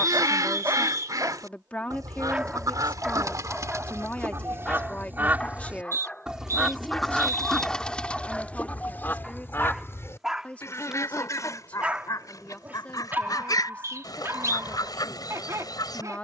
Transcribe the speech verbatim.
I'm very trustful, so the brown appearance of the soil to my idea is bright and fractious. But it is a sort of place, and I thought it kept the spirits up. I was curiously prompted, and the officer Macedo received us in all that was true. He